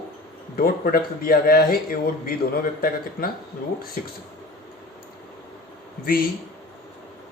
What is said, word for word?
Dot product दिया गया है, ए और बी दोनों वेक्टर का कितना, रूट सिक्स। वी